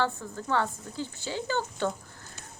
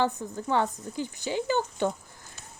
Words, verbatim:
rahatsızlık, rahatsızlık hiçbir şey yoktu.